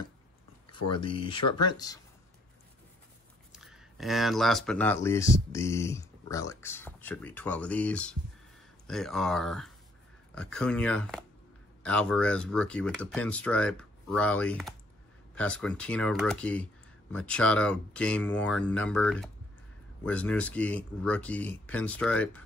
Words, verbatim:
for the short prints. And last but not least, the relics. Should be twelve of these. They are Acuna, Alvarez rookie with the pinstripe, Raleigh, Pasquantino rookie, Machado game worn numbered, Wisniewski rookie pinstripe,